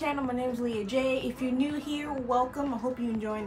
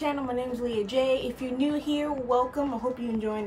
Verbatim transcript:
Channel, my name is Leah J. If you're new here, welcome. I hope you enjoy